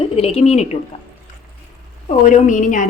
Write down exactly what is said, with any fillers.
ഇതിലേക്ക് മീൻ ഇട്ട് കൊടുക്കാം. ഓരോ മീനും ഞാൻ